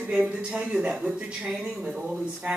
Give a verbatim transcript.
To be able to tell you that with the training, with all these factors,